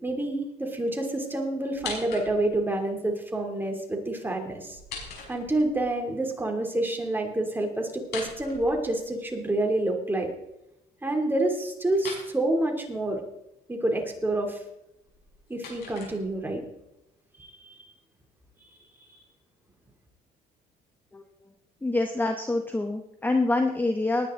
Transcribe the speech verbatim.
Maybe the future system will find a better way to balance the firmness with the fairness. Until then, this conversation like this help us to question what justice should really look like. And there is still so much more we could explore of if we continue, right? Yes, that's so true. And one area